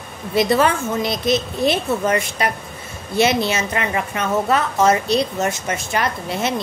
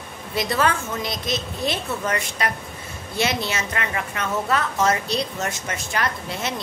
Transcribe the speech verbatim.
विधवा होने के एक वर्ष तक यह नियंत्रण रखना होगा और एक वर्ष पश्चात वह